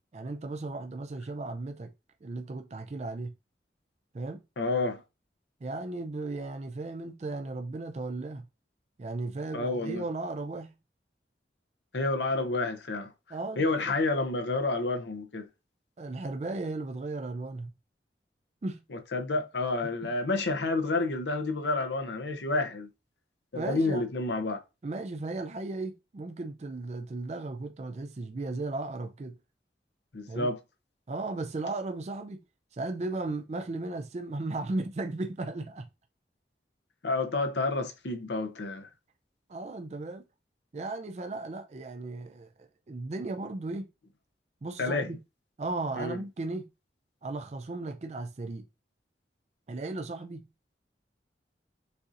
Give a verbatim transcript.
يعني انت مثلا واحده مثلا شبه عمتك اللي انت كنت حكي لي عليه، فاهم؟ اه. يعني ب... يعني فاهم انت، يعني ربنا تولاها، يعني فاهم، اه هي والله. والعقرب واحد. هي والعرب واحد فعلا. اه هي انت فاهم. والحية لما يغيروا ألوانهم وكده. الحرباية هي اللي بتغير الوانها. وتصدق اه ال- ماشي، الحية بتغرجل ده ودي بتغير ألوانها، ماشي واحد. ماشي شغالين يعني. الاتنين مع بعض. ماشي، فهي الحية ايه ممكن تل- تلدغك وانت ما تحسش بيها زي العقرب كده، فاهم؟ بالظبط. اه بس العقرب يا صاحبي ساعات بيبقى مخلي منها السم مع عمتك بيبقى لا. أو تقعد تهرس فيك بقى وت... اه انت فاهم. يعني فلا لا يعني الدنيا برضو ايه. بص يا تلاهي. صاحبي، اه انا مم. ممكن ايه الخصهم لك كده على السريع. العيلة صاحبي